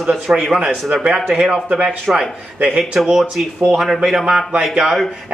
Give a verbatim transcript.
the three runners. So they're about to head off the back straight. They head towards the four hundred metre mark they go.